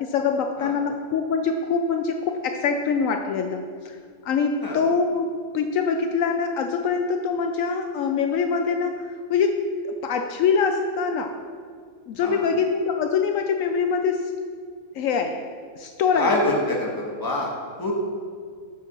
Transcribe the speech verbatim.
हे सगळं बघताना ना खूप म्हणजे खूप म्हणजे खूप एक्साइटमेंट वाटलेलं आणि तो हां. पिक्चर बघितला ना अजूनपर्यंत तो माझ्या अ, मेमरीमध्ये ना म्हणजे पाचवी ला असताना जो मी हां. बघितला तो अजूनही माझ्या मेमरीमध्ये स हे आहे, स्टोअर आहे. काय बोलताय आपण? वाह! खूप